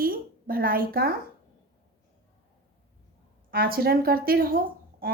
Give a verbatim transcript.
भलाई का आचरण करते रहो